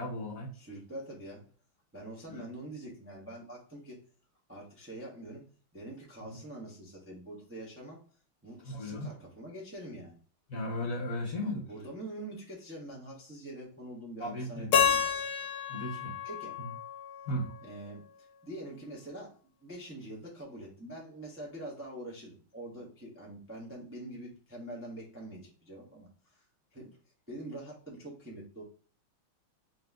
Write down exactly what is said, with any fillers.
Ya bu olay. Çocuklar tabii ya. Ben olsam ben de onu diyecektim. Yani ben baktım ki artık şey yapmıyorum. Dedim ki kalsın anasını satayım. Burada da yaşamam. Mutlaka sıkar kafama geçerim yani. Yani öyle öyle şey mi? Burada mı ömrümü tüketeceğim ben haksız yere konulduğum bir hapishane? Tabii ki. Peki. Hı. Ee, diyelim ki mesela beşinci yılda kabul ettim. Ben mesela biraz daha uğraşırım. Oradaki yani benden benim gibi tembelden beklenmeyecek bir cevap ama benim rahatlığım çok kıymetli o.